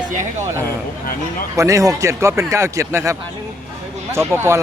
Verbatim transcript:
เสียให้ก่อนวันนี้หกเจ็ดก็เป็นเก้าเจ็ดนะครับสปป